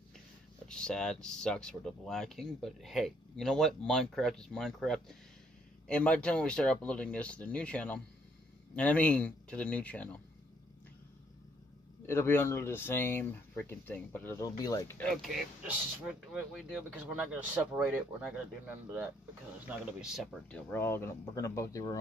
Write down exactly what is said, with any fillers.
Which sad, sucks for the Black King, but hey, you know what? Minecraft is Minecraft. And by the time we start uploading this to the new channel, and I mean to the new channel, it'll be under the same freaking thing, but it'll be like, okay, this is what we do, because we're not going to separate it. We're not going to do none of that, because it's not going to be a separate deal. We're all going to, we're going to both do our own.